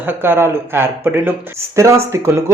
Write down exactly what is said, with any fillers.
సహకారాలు ఏర్పడును. స్థిరాస్తి కొనుగోలు